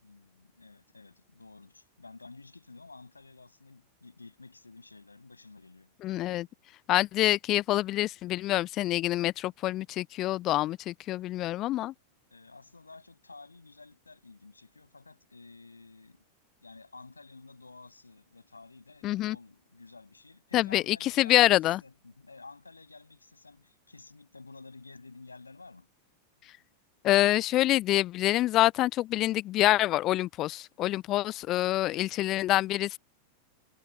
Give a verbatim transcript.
Evet, evet, doğrudur. Ben daha önce hiç gitmedim ama Antalya'da aslında gi- gitmek istediğim şehirlerin başında geliyor. Hmm, evet. Bence keyif alabilirsin. Bilmiyorum senin ilgini metropol mü çekiyor, doğa mı çekiyor bilmiyorum ama. Ee, aslında daha çok tarihi güzellikler ilgimi çekiyor. Fakat ee, yani Antalya'nın da doğası ve tarihi de Hı hı. inanılmaz güzel bir şey. Tabii Yani ikisi gerçekten bir arada. Antalya'da e, Antalya'ya gelmek istesem kesinlikle buraları gez dediğin yerler var mı? Ee, şöyle diyebilirim. Zaten çok bilindik bir yer var. Olimpos. Olimpos e, ilçelerinden birisi.